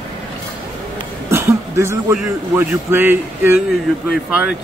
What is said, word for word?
This is what you what you play if you play fire